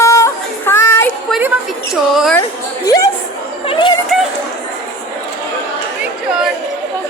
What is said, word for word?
Hi! Pwede ba picture? Yes! Pwede ka! Picture!